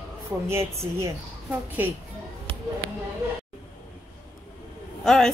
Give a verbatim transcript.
from here to here. Okay. All right.